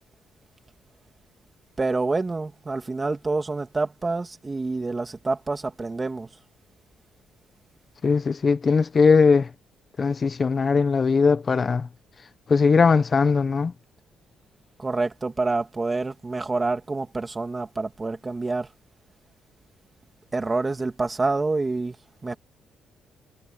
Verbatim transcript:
Pero bueno, al final todos son etapas y de las etapas aprendemos. Sí, sí, sí, tienes que transicionar en la vida para pues seguir avanzando, ¿no? Correcto, para poder mejorar como persona, para poder cambiar errores del pasado y